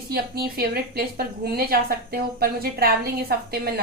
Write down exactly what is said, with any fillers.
किसी अपनी favourite place पर घूमने जा सकते हो, पर मुझे ट्रैवलिंग इस हफ्ते में